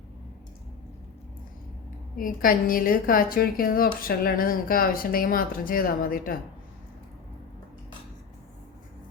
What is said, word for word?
ഈ കഞ്ഞിയിൽ കാച്ചി ഒഴിക്കുന്നത് ഓപ്ഷനിലാണ്, നിങ്ങൾക്ക് ആവശ്യമുണ്ടെങ്കിൽ മാത്രം ചെയ്താൽ മതി കേട്ടോ.